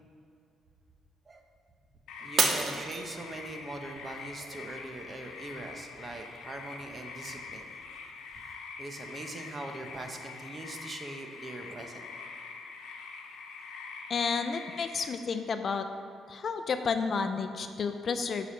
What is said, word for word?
You can trace so many modern values to earlier e- eras like harmony and discipline. It is amazing how their past continues to shape their present. And it makes me think about how Japan managed to preserve